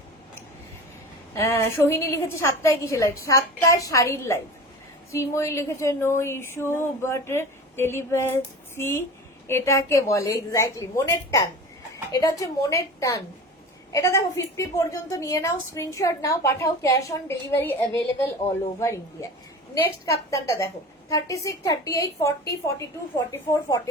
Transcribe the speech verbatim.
সোহিনী লিখেছে সাতটায় কিসে লাইভ? সাতটায় শাড়ির লাইভ। শ্রীময়ী লিখেছে নো ইস্যু বাট টেলিপ্যাথি এটাকে বলে। এক্স্যাক্টলি, মনের টান। এটা হচ্ছে মনের টান। এটা দেখো ফিফটি পর্যন্ত নিয়ে নাও, screenshot now, Pathao. Cash on delivery available all over India. Next কাপ্তানটা দেখো, thirty six, thirty eight, forty, forty two, forty four, forty